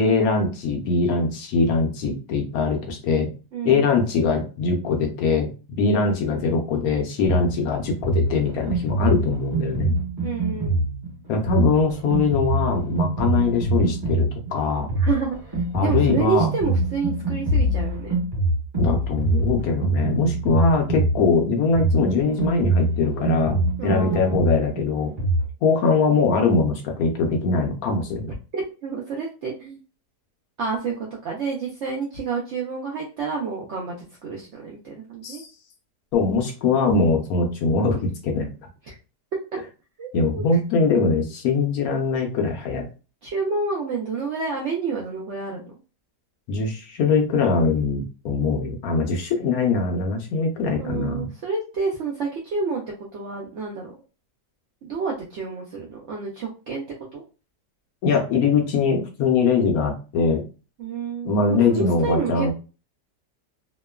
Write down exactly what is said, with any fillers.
A ランチ、B ランチ、C ランチっていっぱいあるとして、うん、A ランチがじゅっこ出て、B ランチがゼロこで、C ランチがじゅっこ出てみたいな日もあると思うんだよね。うん、だから多分そういうのはまかないで処理してるとか、あるいはでもそれにしても普通に作りすぎちゃうよね。だと思うけどね。もしくは結構自分がいつもじゅうにじまえに入ってるから選びたい放題だけど、後半はもうあるものしか提供できないのかもしれない。でもそれってああそういうことか。で実際に違う注文が入ったらもう頑張って作るしかないみたいな感じ。そうもしくはもうその注文を受け付けないか。いや本当にでもね信じらんないくらい早い。注文はごめんどのぐらいメニューはどのぐらいあるの？じゅっしゅるいくらいあると思うよ。あ、まあ、じゅっしゅるいないな、ななしゅるいくらいかな。うん、それってその先注文ってことは何だろう？どうやって注文するの？あの直券ってこと？いや、入り口に普通にレジがあって、うんまあ、レジのおばちゃん。